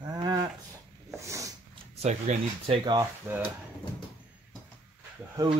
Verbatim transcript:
that. Looks like we're gonna need to take off the the hose